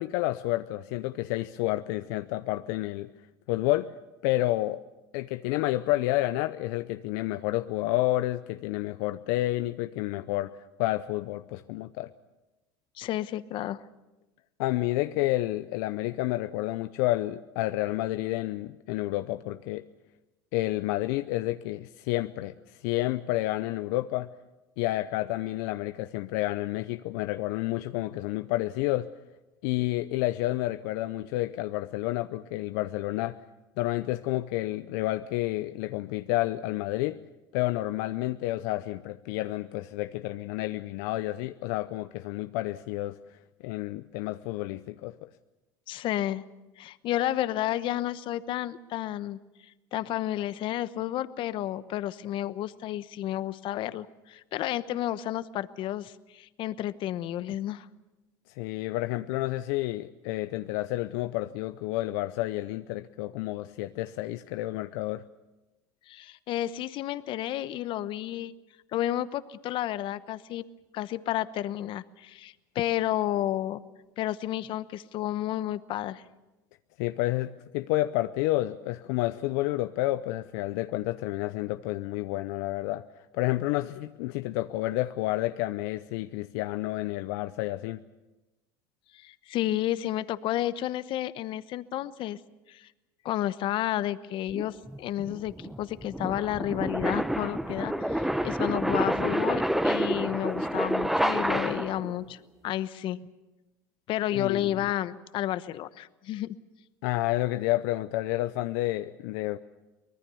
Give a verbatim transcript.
aplica la suerte. O sea, siento que sí hay suerte en cierta parte en el fútbol, pero el que tiene mayor probabilidad de ganar es el que tiene mejores jugadores, que tiene mejor técnico y que mejor juega al fútbol, pues como tal. Sí, sí, claro. A mí de que el, el América me recuerda mucho al, al Real Madrid en, en Europa, porque el Madrid es de que siempre, siempre gana en Europa y acá también el América siempre gana en México. Me recuerdan mucho como que son muy parecidos y, y la Chivas me recuerda mucho de que al Barcelona, porque el Barcelona normalmente es como que el rival que le compite al, al Madrid, pero normalmente, o sea, siempre pierden, pues de que terminan eliminados y así, o sea, como que son muy parecidos en temas futbolísticos, pues. Sí. Yo la verdad ya no estoy tan, tan, tan familiarizada en el fútbol, pero, pero sí me gusta y sí me gusta verlo. Pero obviamente me gustan los partidos entretenibles, ¿no? Sí, por ejemplo, no sé si eh, te enteraste del último partido que hubo del Barça y el Inter, que quedó como siete seis creo, el marcador. Eh, sí, sí me enteré y lo vi, lo vi muy poquito, la verdad, casi, casi para terminar. Pero, pero sí me dijeron que estuvo muy, muy padre. Sí, pues ese tipo de partidos, es como es fútbol europeo, pues al final de cuentas termina siendo pues muy bueno, la verdad. Por ejemplo, no sé si, si te tocó ver de jugar de que a Messi y Cristiano en el Barça y así. Sí, sí me tocó. De hecho, en ese, en ese entonces, cuando estaba de que ellos en esos equipos y que estaba la rivalidad por lo que da, es cuando jugaba fútbol y me gustaba mucho y lo veía mucho. Ahí sí. Pero yo le Mm. iba al Barcelona. Ah, es lo que te iba a preguntar, ¿eras fan de, de